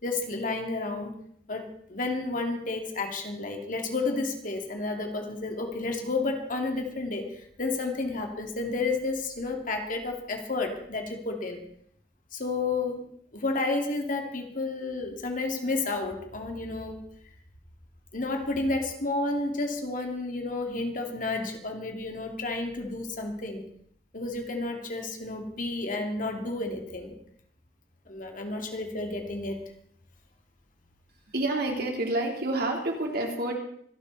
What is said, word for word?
just lying around. But when one takes action, like let's go to this place, and the other person says, okay, let's go, but on a different day, then something happens. Then there is this, you know, packet of effort that you put in. So what I see is that people sometimes miss out on, you know, not putting that small, just one, you know, hint of nudge, or maybe, you know, trying to do something, because you cannot just, you know, be and not do anything. I'm, I'm not sure if you're getting it. Yeah, I get it. Like you have to put effort